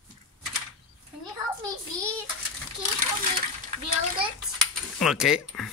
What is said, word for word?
Can you help me be? Can you help me build it? Okay.